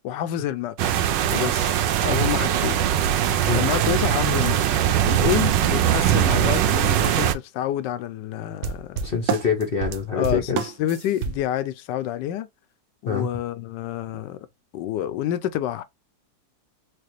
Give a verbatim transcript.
وحافظ الماب بس. اول ما حاجتين لما كويسه حافظ الماب تقول بتحسن مع الوقت انت بتتعود على ال sensitivity يعني والحاجات اه زي كده. sensitivity دي عادي بتتعود عليها و... اه و... وان انت تبقى